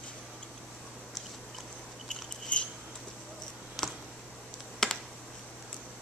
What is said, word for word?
(no speech)